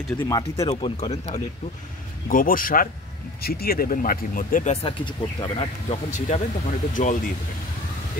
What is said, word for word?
যদি মাটিতে রোপণ করেন তাহলে একটু গোবর সার ছিটিয়ে দেবেন মাটির মধ্যে, ব্যাস আর কিছু করতে হবে না। যখন ছিটাবেন তখন একটু জল দিয়ে দেবেন।